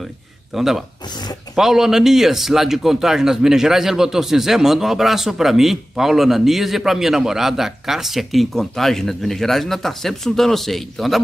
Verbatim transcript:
Então tá bom. Paulo Ananias, lá de Contagem, nas Minas Gerais, ele botou assim: Zé, manda um abraço pra mim, Paulo Ananias, e pra minha namorada, a Cássia, aqui em Contagem, nas Minas Gerais, ainda tá sempre juntando você. Então tá bom.